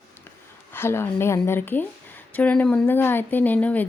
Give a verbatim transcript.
Hello అండి అందరికీ. చూడండి, ముందుగా అయితే నేను వెజ్